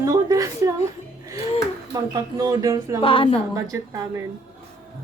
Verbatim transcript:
Noodles lang. Pang cup noodles lang. Paano? Sa budget namin.